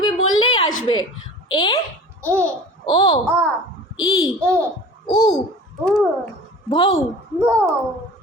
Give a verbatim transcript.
তুমি বললেই আসবে। এ ও ই উ ভৌ।